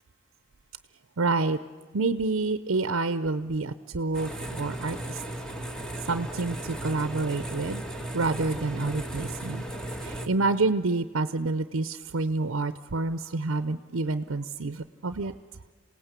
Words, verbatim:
Right. Maybe A I will be a tool for artists, something to collaborate with rather than a replacement. Imagine the possibilities for new art forms we haven't even conceived of yet.